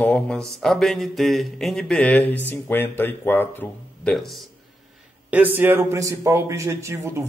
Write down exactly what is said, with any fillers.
normas A B N T N B R cinquenta e quatro dez. Esse era o principal objetivo do